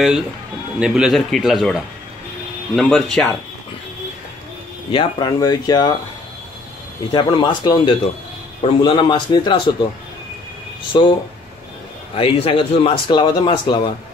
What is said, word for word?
Nebuliser किटला जोडा। Number चार, या प्राणवायूच्या इथे आपण मास्क लावून देतो, पण मुलांना मास्कने त्रास होतो। सो आई जी सांगत असेल मास्क लावा तर मास्क लावा।